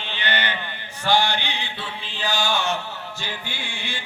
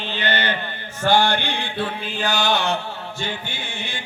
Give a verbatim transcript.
सारी दुनिया जिदी